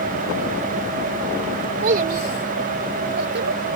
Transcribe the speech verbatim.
Olha,